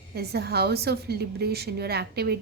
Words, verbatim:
as a house of liberation. You're activating